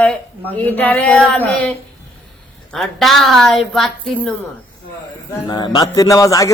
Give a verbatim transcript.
এটারে আমি ডাহাই বাত্তির নামাজ বাত্তির নামাজ আগে